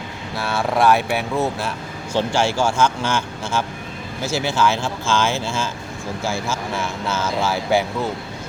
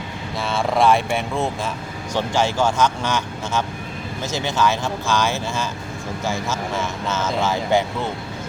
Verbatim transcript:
นารายแปลงรูปนะสนใจก็ทักมานะครับไม่ใช่ไม่ขายนะครับขายนะฮะสนใจทักมานารายแปลงรูป